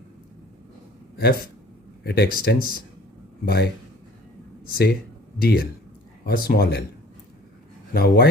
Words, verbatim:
F, it extends by say D L or small l. Now why